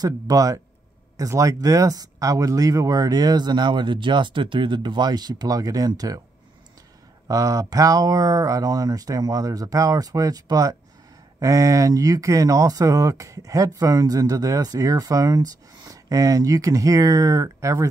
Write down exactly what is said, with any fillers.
but it's like this. I would leave it where it is, and I would adjust it through the device you plug it into. Uh, power, I don't understand why there's a power switch, but, and you can also hook headphones into this, earphones, and you can hear everything.